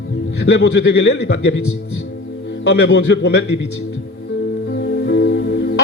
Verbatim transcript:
Les bon Dieu te relève, il pas de petite. Oh mais bon Dieu promet les petites.